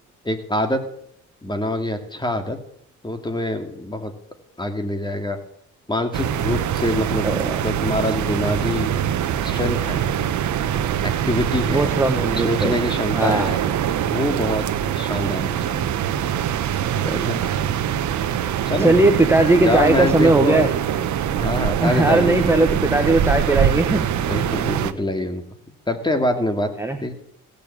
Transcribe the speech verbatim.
एक आदत बनाओगे, अच्छा आदत, तो तुम्हें बहुत आगे ले जाएगा। मानसिक रूप से मतलब जो तुम्हारा जो दिमागी स्ट्रेंथ है, एक्टिविटी है, वो थोड़ा जो मजबूत है। सोचने की क्षमता है, हाँ। वो बहुत शानदार है। सही है। चलो, चलिए, पिताजी के जाओ चाय का मैच समय हो देखो गया और, है। हाँ हाँ, अरे अरे नहीं, जाइए। पहले तो पिताजी को चाय पिलाएंगे। बिल्कुल बिल्कुल, पिलाइए उनको, करते हैं बाद में बात, है ना। ठीक।